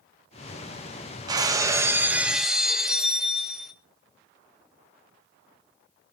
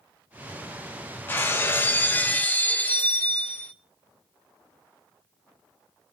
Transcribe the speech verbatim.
(no speech)